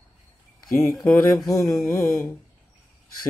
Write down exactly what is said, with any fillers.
কি করে ভুলবো